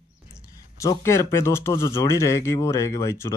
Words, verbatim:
चौके रुपये दोस्तों जो जोड़ी रहेगी वो रहेगी भाई चौरासी